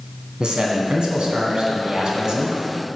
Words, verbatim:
The seven principal stars are the gas president.